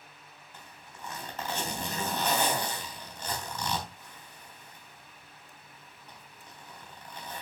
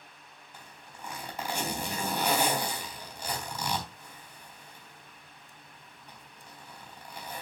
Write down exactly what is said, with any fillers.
(no speech)